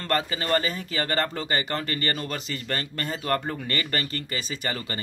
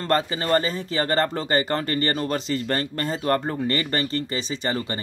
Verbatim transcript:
हम बात करने वाले हैं कि अगर आप लोग का अकाउंट इंडियन ओवरसीज बैंक में है तो आप लोग नेट बैंकिंग कैसे चालू करें।